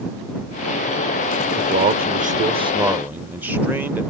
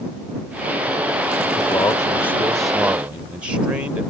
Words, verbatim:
The dogs were still snarling and strained at